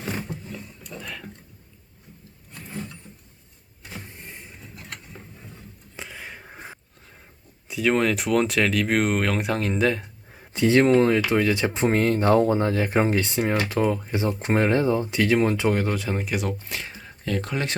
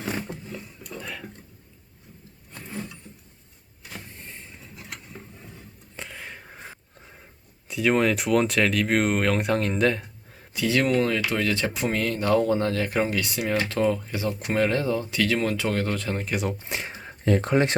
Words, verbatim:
디지몬의 두 번째 리뷰 영상인데, 디지몬을 또 이제 제품이 나오거나 이제 그런 게 있으면 또 계속 구매를 해서 디지몬 쪽에도 저는 계속 예, 컬렉션